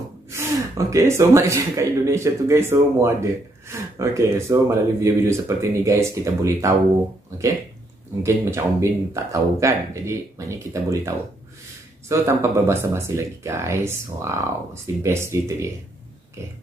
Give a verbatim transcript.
Okay, so much kat Indonesia tu guys, semua ada. Okay, so melalui video-video seperti ni guys, kita boleh tahu. Okay, mungkin macam Om Bin tak tahu kan, jadi maknanya kita boleh tahu. So tanpa berbasa-basi lagi guys, wow, mesti best dia tadi. Okay.